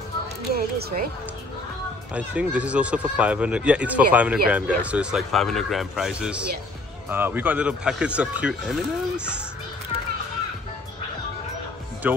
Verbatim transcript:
Yeah, it is, right? I think this is also for five hundred. Yeah, it's for yeah, five hundred yeah, gram, guys. Yeah. So it's like five hundred gram prices. Yeah. Uh, we got little packets of cute M and M's.